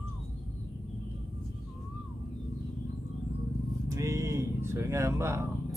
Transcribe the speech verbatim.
นี่สวยงามมาก